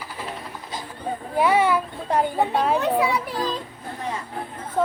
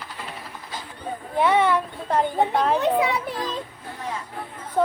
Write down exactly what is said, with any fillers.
Yan, tutali na tayo.